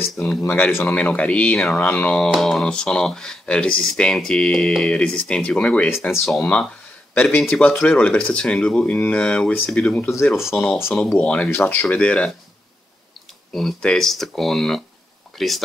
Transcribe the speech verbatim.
magari sono meno carine, non, hanno, non sono resistenti, resistenti come questa, insomma. Per ventiquattro euro le prestazioni in, in U S B due punto zero sono, sono buone. Vi faccio vedere un test con